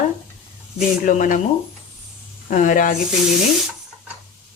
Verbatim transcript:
దీంట్లో మనము రాగి పిండిని